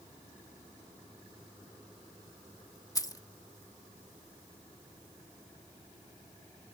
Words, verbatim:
(no speech)